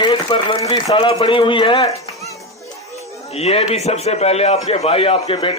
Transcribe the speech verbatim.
gate पर नंदी शाला बनी हुई है, ये भी सबसे पहले आपके भाई आपके बेटे